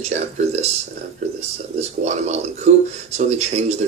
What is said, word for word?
after this after this uh, this Guatemalan coup, so they changed their